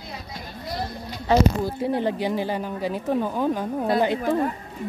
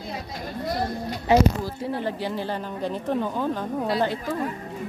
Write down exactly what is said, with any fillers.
Ay, buti nilagyan nila ng ganito noon. Ano, wala ito.